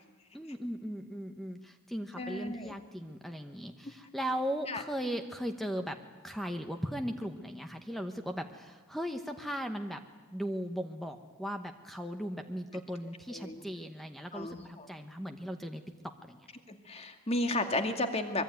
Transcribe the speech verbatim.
อืมๆๆๆๆจริงใชค่ะเป็นเรื่องที่ยา่กจริงอะไรอย่างงี้แล้วเคค่ะยเคยเจอแบบใครหรือว่าเพื่อนในกลุ่มอะไรอย่างเงี้ยค่ะที่เรารู้สึกว่าแบบเฮ้ยเสื้อผ้ามันแบบดูบ่งบอกว่าแบบเขาดูแบบมีตัวตนที่ชัดเจนอะไรอย่างเงี้ยแล้วก็อ๋รู้สึกประทับใจอ ไหมคะเหมือนที่เราเจอใน ติ๊กต็อก อะไรอย่างเงี้ยมีค่ะจะอันนี้จะเป็นแบบ